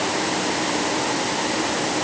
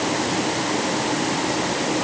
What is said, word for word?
(no speech)